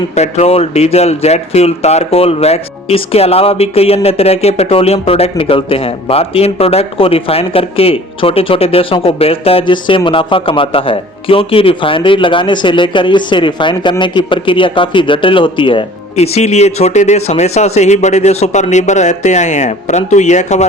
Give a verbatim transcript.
Petrol, diesel, jet fuel, तारकोल, wax, इसके अलावा भी कई अन्य तरह के पेट्रोलियम प्रोडक्ट निकलते हैं। भारत इन प्रोडक्ट को रिफाइन करके छोटे छोटे देशों को बेचता है, जिससे मुनाफा कमाता है। क्योंकि रिफाइनरी लगाने से लेकर इससे रिफाइन करने की प्रक्रिया काफी जटिल होती है, इसीलिए छोटे देश हमेशा से ही बड़े देशों पर निर्भर रहते आए हैं। परंतु यह खबर